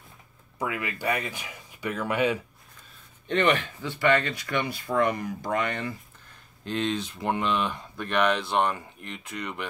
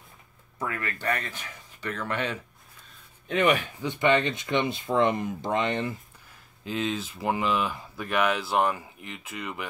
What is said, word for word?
Pretty big package. It's bigger than my head. Anyway, this package comes from Brian. He's one of the guys on YouTube